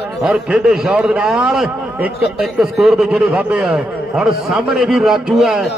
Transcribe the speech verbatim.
और खेडे शॉट दे नाल एक एक स्कोर दे जेडे वाधे है। हुण सामने भी राजू है।